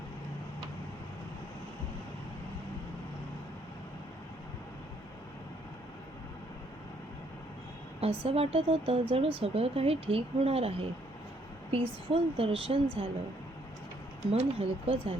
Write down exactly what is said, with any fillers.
असं वाटत होतं जणू सगळं काही ठीक होणार आहे. पीसफुल दर्शन झालं. मन हलकं झालं.